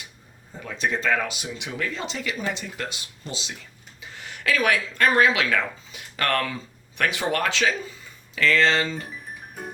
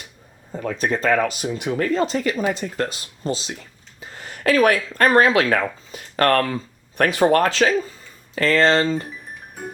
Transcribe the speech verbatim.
I'd like to get that out soon, too. Maybe I'll take it when I take this. We'll see. Anyway, I'm rambling now. Um, thanks for watching, and